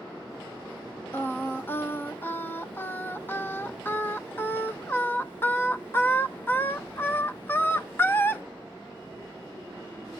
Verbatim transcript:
(no speech)